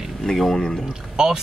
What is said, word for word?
Nigga only in there. Off